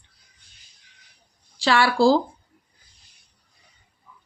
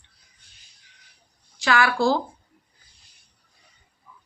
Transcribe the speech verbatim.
चार को